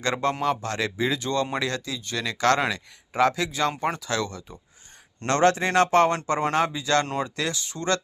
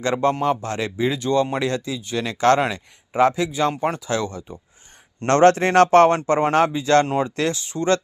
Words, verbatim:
ગરબામાં ભારે ભીડ જોવા મળી હતી, જેને કારણે ટ્રાફિક જામ પણ થયો હતો। નવરાત્રિના પાવન પર્વના બીજા નોરતે સુરત